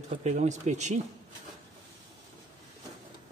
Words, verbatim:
Vai pegar um espetinho.